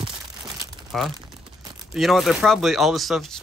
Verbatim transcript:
Huh? You know what? They're probably, all this stuff's